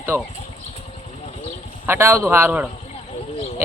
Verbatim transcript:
તો હટાવ તું હારું હેડો